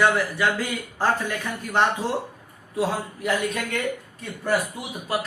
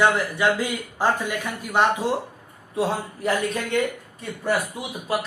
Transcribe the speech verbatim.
जब जब भी अर्थ लेखन की बात हो तो हम यह लिखेंगे कि प्रस्तुत पक्ष